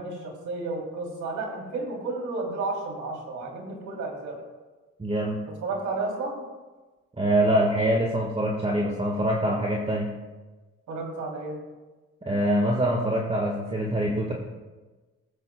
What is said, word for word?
الشخصيه والقصه، لا الفيلم كله اديله عشرة من عشرة وعجبني في كل اجزائه. جامد. اتفرجت عليه اصلا؟ آه لا الحقيقة لسه ما اتفرجتش عليه، بس انا اتفرجت على حاجات تانية. اتفرجت على ايه؟ آه مثلا اتفرجت على سلسلة هاري بوتر.